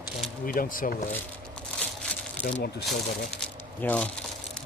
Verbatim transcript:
We don't sell that. Don't want to sell that off. Yeah.